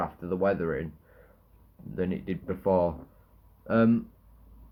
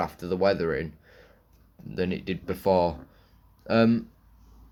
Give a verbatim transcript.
after the weathering than it did before. Um,